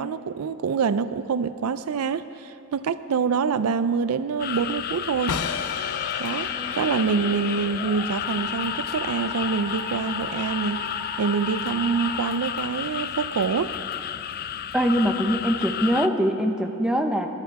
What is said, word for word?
nó cũng cũng gần, nó cũng không bị quá xa, nó cách đâu đó là ba mươi đến bốn mươi phút thôi. Đó, đó là mình mình mình, mình trả phòng xong cách cách A xong mình đi qua Hội An này, để mình đi tham quan mấy cái phố cổ. À, nhưng mà tự nhiên em chợt nhớ chị, em chợt nhớ là